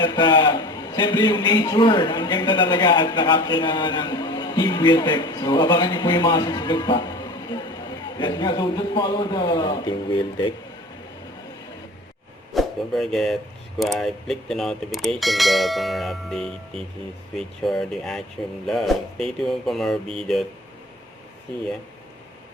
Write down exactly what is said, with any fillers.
At uh, siyempre yung nature, ang ganda talaga at na-capture na ng Team Wheeltech. So abangan niyo po yung mga susunod pa. Yes, yeah, so just follow the Team Wheeltech. Don't forget to subscribe, click the notification bell for more updates. This is Switch for the Action Vlog. Stay tuned for more videos. See ya.